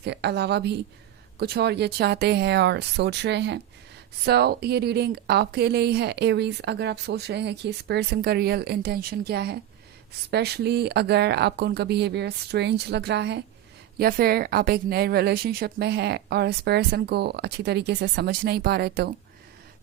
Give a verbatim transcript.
के अलावा भी कुछ और ये चाहते हैं और सोच रहे हैं। सो so, ये रीडिंग आपके लिए ही है एरीज, अगर आप सोच रहे हैं कि इस पर्सन का रियल इंटेंशन क्या है, स्पेशली अगर आपको उनका बिहेवियर स्ट्रेंज लग रहा है या फिर आप एक नए रिलेशनशिप में हैं और इस पर्सन को अच्छी तरीके से समझ नहीं पा रहे, तो